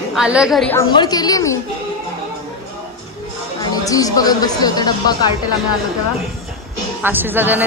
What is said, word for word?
आलोय घरी, आंघोळ केली मी आणि जीज बघत बसले होते. डब्बा कार्टेल आम्ही आलो तेव्हा आशिष दादाने